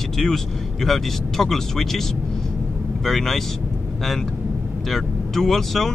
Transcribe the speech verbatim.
to use. You have these toggle switches, very nice, and they're dual zone.